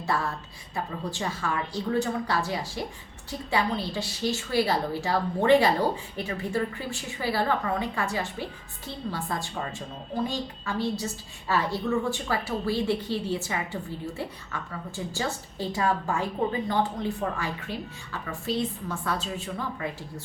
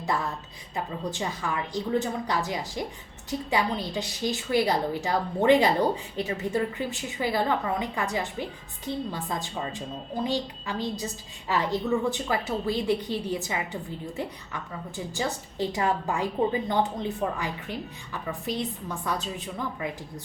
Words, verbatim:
দাঁত, তারপর হচ্ছে হাড়, এগুলো যেমন কাজে আসে ঠিক তেমনই এটা শেষ হয়ে গেল, এটা মরে গেল, এটার ভেতরে ক্রিম শেষ হয়ে গেল, আপনার অনেক কাজে আসবে স্কিন মাসাজ করার জন্য। অনেক আমি জাস্ট এগুলোর হচ্ছে কয়েকটা ওয়ে দেখিয়ে দিয়েছে আর একটা ভিডিওতে। আপনার হচ্ছে জাস্ট এটা বাই করবেন, not only for eye cream, আপনার ফেস মাসাজের জন্য আপনারা এটা ইউজ